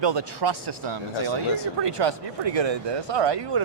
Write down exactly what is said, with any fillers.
build a trust system and say, like, you're, you're pretty trust, you're pretty good at this. All right, you would